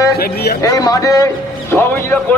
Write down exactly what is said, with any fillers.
এই মাঠে সহযোগিতা